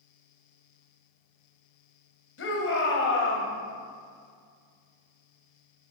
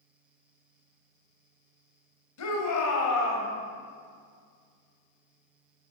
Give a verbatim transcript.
(no speech)